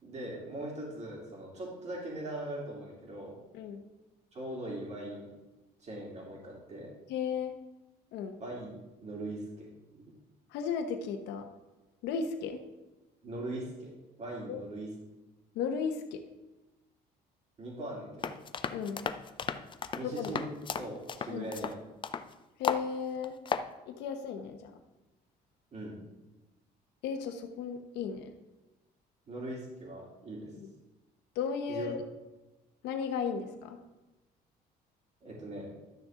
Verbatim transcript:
で、もう一つ、そのちょっとだけ値段上がると思うんだけど、うん。ちょうどいいワインチェーンがもう一個あって、へえ。うん。ワインノルイスケ。初めて聞いた。ルイスケノルイスケ。ワインノルイスケ。ノルイスケ。にこあるんだけど。うん。西新と渋谷にある。へえ。行きやすいね、じゃあ。うん。えー、じゃあそこにいいね。ノルイスケはいいです。どういう、何がいいんですか？えっとね、